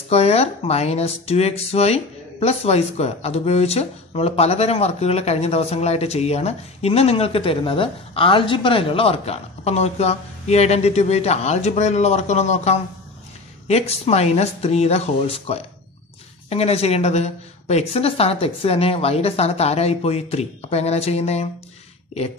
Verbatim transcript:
Square minus two X Y plus Y square. അതുപയോഗിച്ച് നമ്മൾ പലതരം വർക്കുകൾ കഴിഞ്ഞ ദിവസങ്ങളായിട്ട് ചെയ്യുകയാണ്. ഇന്ന് നിങ്ങൾക്ക് തരുന്നത് ആൾജിബ്രയിലുള്ള വർക്കാണ്. അപ്പൊ നോക്കുക, ഈ ഐഡന്റിറ്റി ഉപയോഗിച്ച് ആൾജിബ്രയിലുള്ള വർക്കൊന്ന് നോക്കാം. X minus three the whole square. എങ്ങനെയാ ചെയ്യേണ്ടത്? അപ്പൊ എക്സിന്റെ സ്ഥാനത്ത് എക്സ് തന്നെ, വൈയുടെ സ്ഥാനത്ത് ആരായിപ്പോയി? ത്രീ. അപ്പൊ എങ്ങനെയാ ചെയ്യുന്നേ?